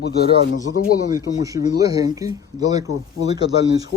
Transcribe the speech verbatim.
буде реально задоволений, тому що він легенький, далеко велика дальність ходу.